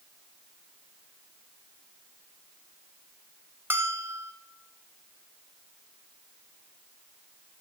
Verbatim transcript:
(no speech)